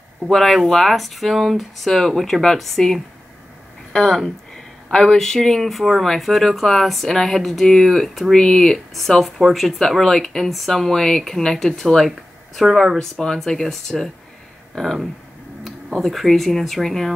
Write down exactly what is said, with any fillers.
what I last filmed, so what you're about to see, um, I was shooting for my photo class, and I had to do three self-portraits that were, like, in some way connected to, like, sort of our response, I guess, to um, all the craziness right now.